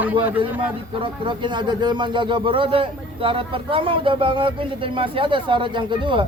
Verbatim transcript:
Buah delima dikerok-kerokin ada delman gagah berode. Syarat pertama udah bang lakuin, masih ada syarat yang kedua.